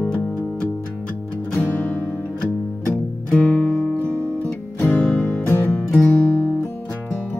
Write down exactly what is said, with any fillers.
(no speech)